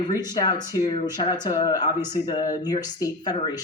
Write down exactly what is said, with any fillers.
reached out to, shout out to obviously the New York State Federation